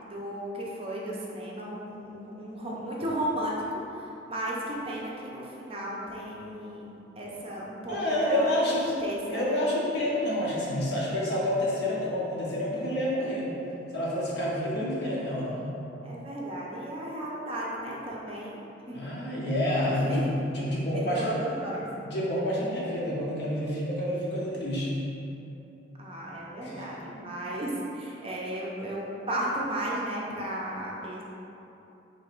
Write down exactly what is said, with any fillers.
do que foi do cinema, um, um, muito romântico, mas que pena que no final tem essa um pouco É, eu da acho, tristeza. eu não acho pena, não. Acho assim, as coisas aconteceram como aconteceram porque ele ia morrer. Se ela fosse ficar viva, eu queria ela, né? É verdade. E a realidade, né, também, Ah, é. Tipo, tipo, tipo, como de baixa, todos nós. tipo, como baixa minha vida. Quando eu quero ver filme, eu quero ver coisa triste. Ah, é verdade. Mas é, eu, eu parto mais, né, para